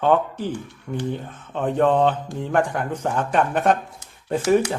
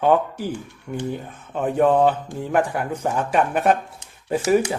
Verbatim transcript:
ฮอกกี้มีอยมีมาตรฐานอุตสาหกรรมนะครับไปซื้อจาก